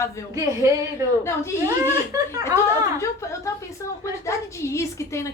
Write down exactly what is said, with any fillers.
Guerreiro. Não, de ir. É tudo, ah. Outro dia eu, eu tava pensando na quantidade de is que tem na